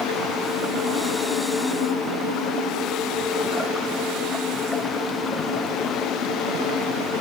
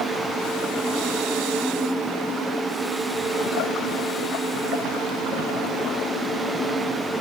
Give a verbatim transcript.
(no speech)